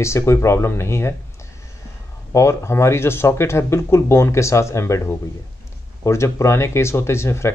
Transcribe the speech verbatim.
इससे कोई प्रॉब्लम नहीं है। और हमारी जो सॉकेट है बिल्कुल बोन के साथ एम्बेड हो गई है। और जब पुराने केस होते हैं जिसमें